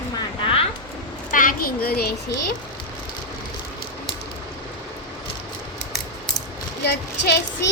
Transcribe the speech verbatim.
అన్నమాట ప్యాకింగ్ చేసి. ఇది వచ్చేసి